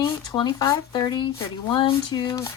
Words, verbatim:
twenty-five, thirty, thirty-one, two,